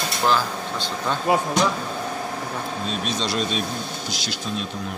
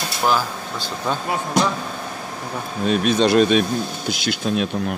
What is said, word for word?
Опа, красота. Классно, да? И вид даже этой почти что нету.